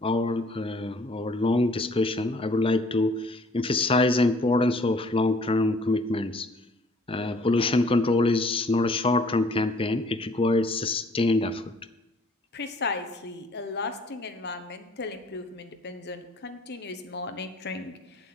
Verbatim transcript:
our uh, our long discussion, I would like to emphasize the importance of long-term commitments. Uh, pollution control is not a short-term campaign; it requires sustained effort. Precisely, a lasting environmental improvement depends on continuous monitoring